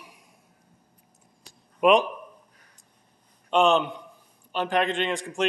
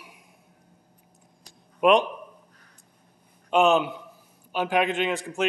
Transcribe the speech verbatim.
Well, um, unpackaging is complete.